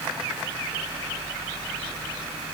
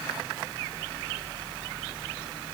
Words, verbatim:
(no speech)